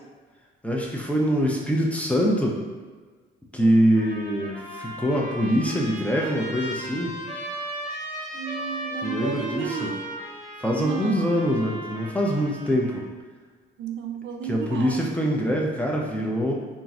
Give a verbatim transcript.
Eu acho que foi no Espírito Santo que ficou a polícia de greve, uma coisa assim. Tu lembra disso? Faz alguns anos, né? Não faz muito tempo. Não vou Que a lembrar. polícia ficou em greve, cara, virou